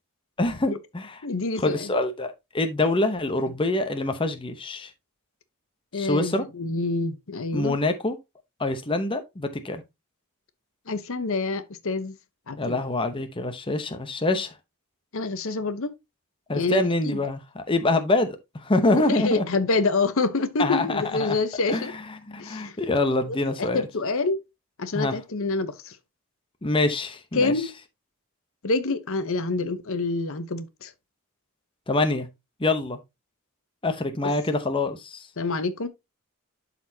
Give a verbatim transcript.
اديني خد سؤال. السؤال ده، ايه الدولة الأوروبية اللي ما فيهاش جيش؟ آه، سويسرا، مم، ايوه. موناكو، ايسلندا، فاتيكان. ايسلندا يا استاذ يا عبد. لهوي عليك يا غشاشة غشاشة. انا غشاشه برضو عرفتها يعني. منين دي بقى؟ يبقى هبادة. هباده اه. بس مش غشاشه. يلا ادينا اخر سؤال. سؤال عشان انا ها، تعبت من ان انا بخسر. ماشي كام ماشي. رجل عن- عند العنك- العنكبوت؟ تمانية. يلا اخرك معايا بس كده خلاص. السلام عليكم.